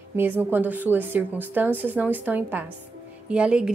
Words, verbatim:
mesmo quando suas circunstâncias não estão em paz, e a alegria